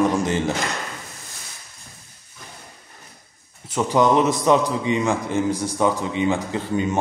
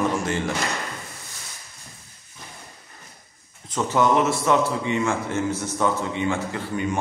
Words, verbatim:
Deyirlər. üç otaqlıdır, start və qiymət, evimizin start və qiyməti qırx min manat.